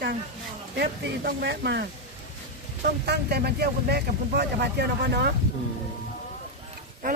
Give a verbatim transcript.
จังเอฟซีต้องแวะมาต้องตั้งใจมาเที่ยวคุณแม่กับคุณพ่อจะพาเที่ยวนะพ่อเนาะ